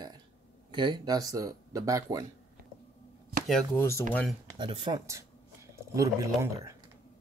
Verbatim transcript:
Okay, that's the, the back one. Here goes the one at the front, a little bit longer.